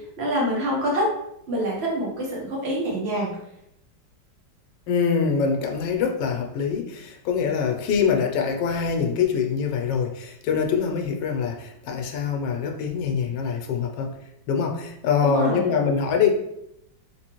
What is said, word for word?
Nên là mình hông có thích, mình lại thích một cái sự góp ý nhẹ nhàng. Ừm, mình cảm thấy rất là hợp lý. Có nghĩa là khi mà đã trải qua những cái chuyện như vậy rồi, cho nên chúng ta mới hiểu rằng là tại sao mà góp ý nhẹ nhàng nó lại phù hợp hơn, đúng hông? Ờ, Đúng rồi. nhưng mà mình hỏi đi